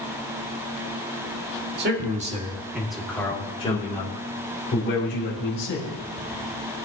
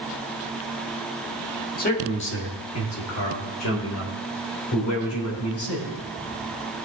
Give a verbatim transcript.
"Certainly, sir," answered Karl, jumping up. "But where would you like me to sit?"